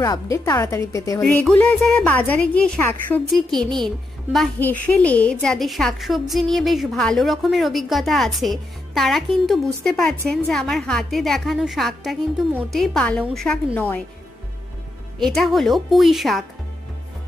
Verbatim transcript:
Update তাড়াতাড়ি পেতে হলে রেগুলার যারা বাজারে গিয়ে শাকসবজি কেনেন বা হেসেলে যাদের শাকসবজি নিয়ে বেশ ভালো রকমের অভিজ্ঞতা আছে তারা কিন্তু বুঝতে পারছেন যে আমার হাতে দেখানো শাকটা কিন্তু মোটেই পালং শাক নয়, এটা হলো পুঁই শাক।